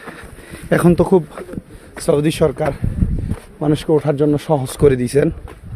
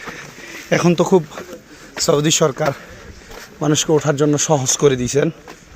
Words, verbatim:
এখন তো খুব সৌদি সরকার মানুষকে ওঠার জন্য সহজ করে দিয়েছেন।